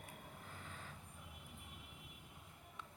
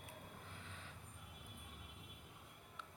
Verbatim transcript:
(no speech)